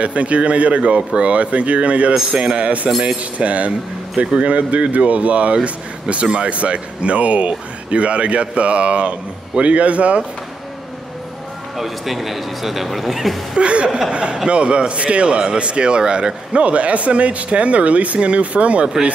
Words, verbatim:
I think you're gonna get a GoPro. I think you're gonna get a Sena S M H ten. I think we're gonna do dual vlogs. Mister Mike's like, no, you gotta get the, um, what do you guys have? I was just thinking that as you said that, what are they? No, the Scala, the Scala Rider. No, the S M H ten, they're releasing a new firmware pretty